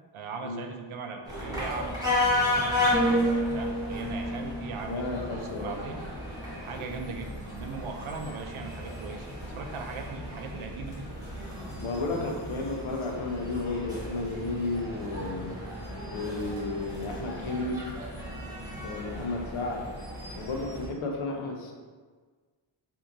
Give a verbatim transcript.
آه عمل صعيدي في الجامعه الامريكيه، هنا خالتي على بعضين حاجه جامده جدا. انما مؤخرا ما بقاش يعمل حاجات كويسه، اتفرجت على حاجات من الحاجات القديمه. بقول لك انا كنت بتفرج على افلام قديمه برضه، احمد هنيدي واحمد حلمي ومحمد سعد، وبرضه كنت بحب افلام احمد